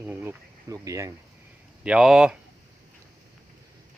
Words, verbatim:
ลูกลูกดีแห้งเดี๋ยว